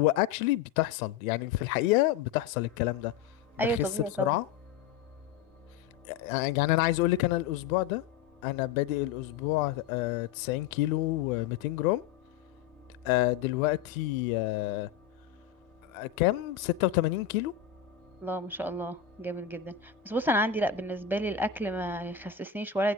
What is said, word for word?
واكشلي بتحصل، يعني في الحقيقة بتحصل الكلام ده. ايوه بخس طبيعي طبعا. بسرعة. يعني انا عايز اقول لك انا الاسبوع ده، انا بادئ الاسبوع آه، تسعين كيلو و200 جرام. آه، دلوقتي آه، كام ستة وتمانين كيلو. لا ما شاء الله جامد جدا. بس بص انا عندي لا، بالنسبه لي الاكل ما يخسسنيش ولا